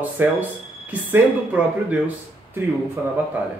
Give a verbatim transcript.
aos céus, que sendo o próprio Deus, triunfa na batalha.